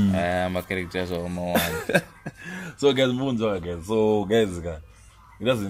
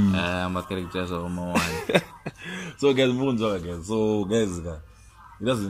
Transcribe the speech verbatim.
Mm. Uh, my characters are more. So guys, move on again. So guys, it doesn't